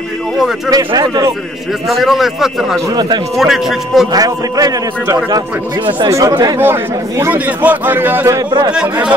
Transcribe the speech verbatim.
Ovo večera što se više. Eskalirala je sva Crna Gora. Unikšić, Podgorica. Evo, pripremljene su. Života i života. Unudi sport.